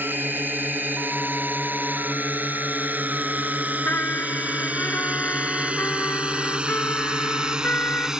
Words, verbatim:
(no speech)